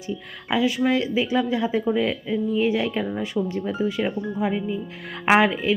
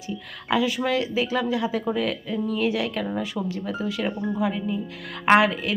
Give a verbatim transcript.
যাচ্ছি। আসার সময় দেখলাম যে হাতে করে নিয়ে যাই, কেননা সবজিপাতিও সেরকম ঘরে নেই। আর